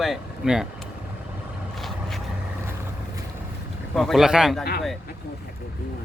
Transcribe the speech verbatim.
เนี่ยคนละข้าง